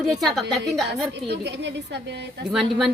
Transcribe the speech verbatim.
Dia cakap tapi nggak ngerti. Itu kayaknya disabilitas. Di mana